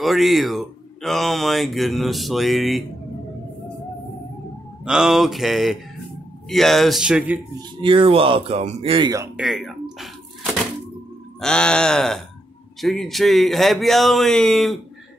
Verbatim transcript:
What are you? Oh my goodness, lady. Okay. Yes, chicken. You're welcome. Here you go. Here you go. Ah, trick or treat. Happy Halloween.